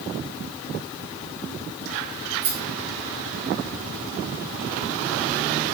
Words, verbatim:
(no speech)